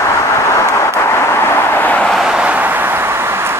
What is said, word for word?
(no speech)